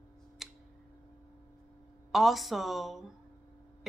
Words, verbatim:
also